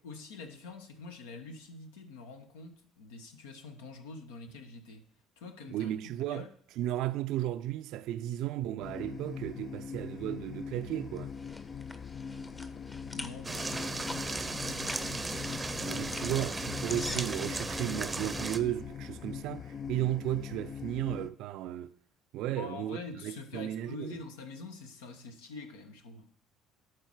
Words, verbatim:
Aussi, la différence, c'est que moi, j'ai la lucidité de me rendre compte des situations dangereuses dans lesquelles j'étais. Toi, comme tu Oui, es mais tu vois, entrepreneur, tu me le racontes aujourd'hui, ça fait dix ans, bon bah à l'époque, t'es passé à deux doigts de, de claquer, quoi. non, Non, mais tu vois, pour essayer de rechercher une mère glorieuse ou quelque chose comme ça, et donc toi, tu vas finir euh, par euh, ouais, bon, en mourir vrai, d'un se faire accident exploser ménager. dans sa maison, c'est ça- c'est stylé quand même, je trouve.